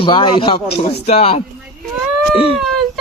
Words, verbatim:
ভাই, উস্তাদ।